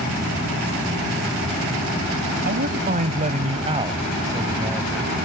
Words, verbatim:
"I wouldn't mind letting you out," said the Manager.